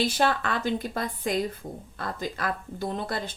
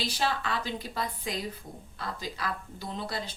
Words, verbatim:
हमेशा आप इनके पास सेफ हो, आप आप दोनों का